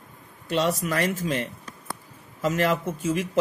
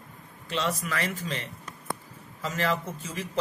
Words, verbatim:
class ninth में हमने आपको क्यूबिक